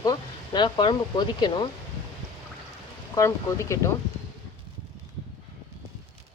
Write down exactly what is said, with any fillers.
நல்லா குழம்பு கொதிக்கணும். குழம்பு கொதிக்கட்டும்.